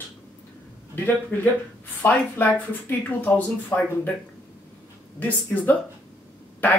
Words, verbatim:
Deduct, we'll get five lakh fifty-two thousand five hundred. This is the